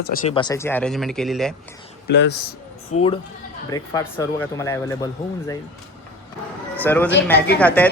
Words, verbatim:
अशी बसायची अरेंजमेंट केलेली आहे. प्लस फूड ब्रेकफास्ट सर्व काय तुम्हाला अवेलेबल होऊन जाईल. सर्वजण मॅगी खात आहेत.